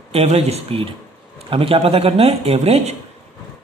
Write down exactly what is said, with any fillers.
average speed, हमें क्या पता करना है, एवरेज